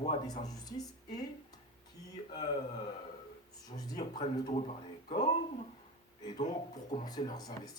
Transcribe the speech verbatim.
voient des injustices et qui, euh, j'ose dire, prennent le taureau par les cornes, et donc, pour commencer leurs investissements,